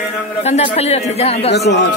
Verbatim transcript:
कंधा खाली रख ले जहाँ